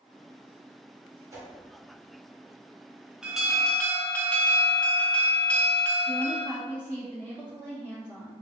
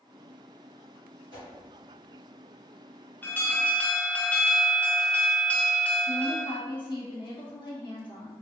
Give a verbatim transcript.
The only copies he had been able to lay hands on